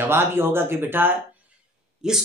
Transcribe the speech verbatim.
जवाब ये होगा कि बेटा इस